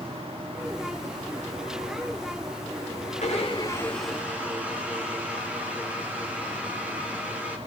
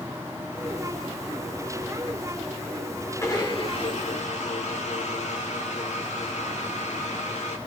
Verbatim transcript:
(no speech)